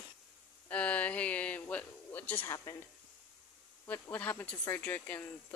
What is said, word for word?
Uh, hey, what what just happened? What what happened to Frederick and